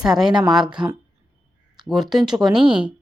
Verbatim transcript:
సరైన మార్గం గుర్తుంచుకొని